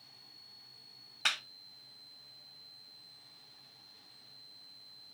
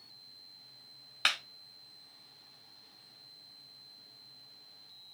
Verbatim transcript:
(no speech)